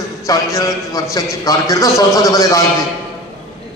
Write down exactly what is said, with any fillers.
चाळीस वर्षाची कारकीर्द संसदेमध्ये घालली.